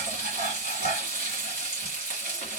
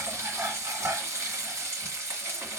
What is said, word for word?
(no speech)